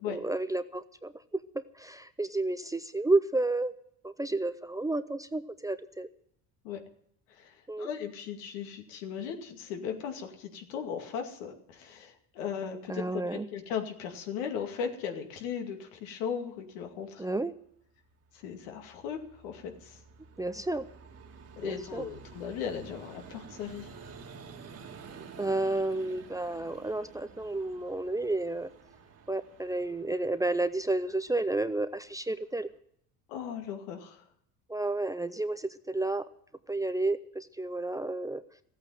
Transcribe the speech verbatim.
Ouais. avec la porte, tu vois? Et je dis: «Mais c'est c'est ouf, heu, en fait, je dois faire vraiment attention quand tu es à l'hôtel». Ouais. Mmh. Ouais et puis tu tu tu imagines, tu ne sais même pas sur qui tu tombes en face, heu, peut-être Ah tu appelles ouais. quelqu'un du personnel, en fait, qui a les clés de toutes les chambres et qui va rentrer. Ah oui, C'est c'est affreux, en fait. bien sûr, bien Et sûr. ton ton amie, elle a dû avoir la peur de sa vie. Hem, bah, ouais, non, c'est pas pas mon mon amie, mais heu, ouais, elle a eu elle bah, elle a dit sur les réseaux sociaux, elle a même, heu, affiché l'hôtel. Oh l'horreur! Ouais, ouais, elle a dit: «Ouais, cet hôtel-là, faut pas y aller parce que voilà, heu»